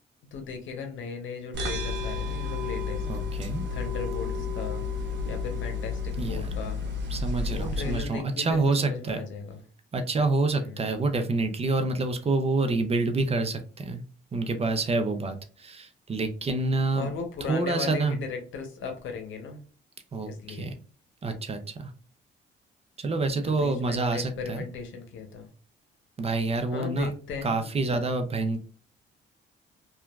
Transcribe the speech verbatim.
तो देखेगा नए नए जो ट्रेलर्स आए हैं एकदम लेटेस्ट, ओके, थंडरबोल्ट्स का या फिर फैंटास्टिक फोर का, समझ रहा हूँ समझ रहा हूँ अच्छा हो सकता है, अच्छा हो सकता है वो डेफिनेटली, और मतलब उसको वो रीबिल्ड भी कर सकते हैं, उनके पास है वो बात, लेकिन और वो पुराने थोड़ा सा वाले ना, भी डायरेक्टर्स अब करेंगे ना, ओके, इसलिए अच्छा अच्छा, चलो वैसे जो तो बीच में मज़ा आ इन्होंने सकता है। एक्सपेरिमेंटेशन किया था। भाई यार वो हाँ ना देखते हैं। काफ़ी ज़्यादा भयंकर